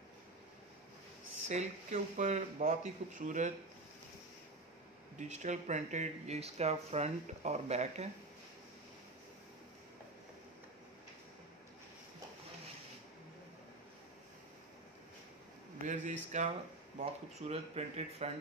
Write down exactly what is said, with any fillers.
Silk के ऊपर बहुत ही खूबसूरत डिजिटल प्रिंटेड ये इसका फ्रंट और बैक है। वेयर इसका बहुत खूबसूरत प्रिंटेड फ्रंट